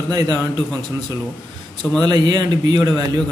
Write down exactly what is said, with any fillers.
தான் இதை earn to function சொல்லுவோம். ஸோ முதல்ல a and b யோட வேல்யூ